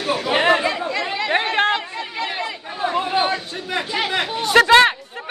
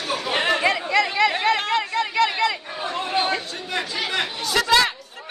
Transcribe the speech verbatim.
Get it, get it, get it, get it, get it, get it, get it. Sit back, sit back. Sit back.